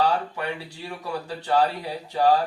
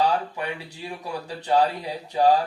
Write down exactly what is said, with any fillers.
चार point zero का मतलब चार ही है, चार